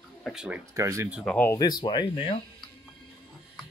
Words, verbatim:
Actually, it goes into the hole this way now.